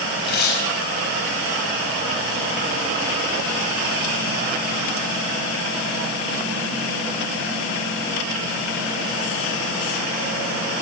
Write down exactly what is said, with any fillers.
(no speech)